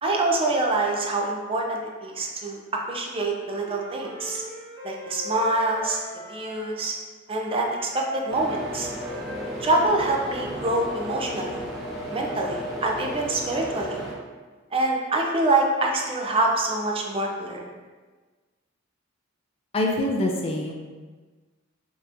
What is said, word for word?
I also realize how important it is to appreciate the little things, like the smiles, the views, and the unexpected moments. Travel helped me grow emotionally, mentally, and even spiritually. And I feel like I still have so much more to learn. I feel the same.